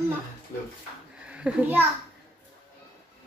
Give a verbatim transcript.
Ja.